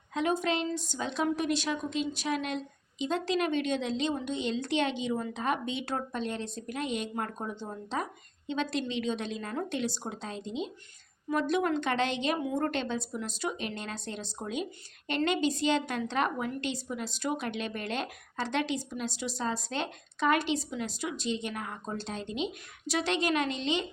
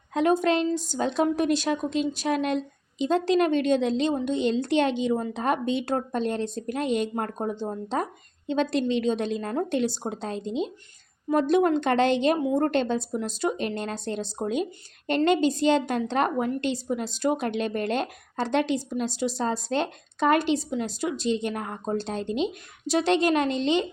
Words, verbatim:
Hello friends, welcome to Nisha cooking channel. ಇವತ್ತಿನ ವಿಡಿಯೋದಲ್ಲಿ ಒಂದು ಹೆಲ್ತಿಯಾಗಿರುವಂತಹ ಬೀಟ್ರೋಟ್ ಪಲ್ಯ ರೆಸಿಪಿನ ಹೇಗೆ ಮಾಡ್ಕೊಳ್ಳೋದು ಅಂತ ಇವತ್ತಿನ ವಿಡಿಯೋದಲ್ಲಿ ನಾನು ತಿಳಿಸ್ಕೊಡ್ತಾ ಇದ್ದೀನಿ. ಮೊದಲು ಒಂದು ಕಡಾಯಿಗೆ ಮೂರು ಟೇಬಲ್ ಸ್ಪೂನಷ್ಟು ಎಣ್ಣೆನ ಸೇರಿಸ್ಕೊಳ್ಳಿ. ಎಣ್ಣೆ ಬಿಸಿಯಾದ ನಂತರ ಒಂದು ಟೀ ಸ್ಪೂನಷ್ಟು ಕಡಲೆಬೇಳೆ, ಅರ್ಧ ಟೀ ಸ್ಪೂನಷ್ಟು ಸಾಸಿವೆ, ಕಾಲು ಟೀ ಸ್ಪೂನಷ್ಟು ಜೀರಿಗೆನ ಹಾಕ್ಕೊಳ್ತಾ ಇದ್ದೀನಿ. ಜೊತೆಗೆ ನಾನಿಲ್ಲಿ